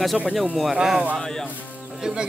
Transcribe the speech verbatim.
Nggak sopannya umuara. Oh, iya.